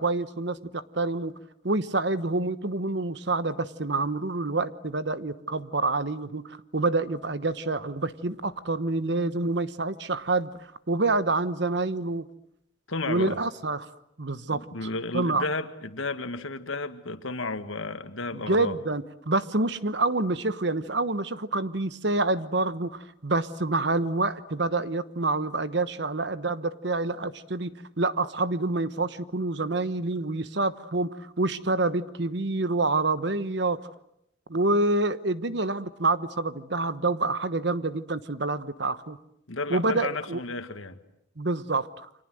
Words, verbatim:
كويس والناس بتحترمه ويساعدهم ويطلبوا منه المساعده، بس مع مرور الوقت بدا يتكبر عليهم وبدا يبقى جشع وبخيل اكتر من اللازم وما يساعدش حد وبعد عن زمايله طمع بقى. وللاسف بالظبط ال- طمع الذهب الذهب لما شاف الذهب طمع وبقى الذهب أغراه. جدا، بس مش من اول ما شافه، يعني في اول ما شافه كان بيساعد برضه، بس مع الوقت بدأ يطمع ويبقى جشع. لا الدهب ده بتاعي، لا اشتري، لا اصحابي دول ما ينفعوش يكونوا زمايلي، ويسابهم واشترى بيت كبير وعربية، والدنيا لعبت معاه بسبب الذهب ده، وبقى حاجة جامدة جدا في البلد بتاعته. ده اللي وبدأ اعتمد على نفسه من الآخر يعني. بالظبط.